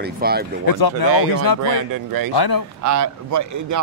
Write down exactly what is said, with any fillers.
twenty-five to one today on Brandon Grace. I know. Uh, but, you know,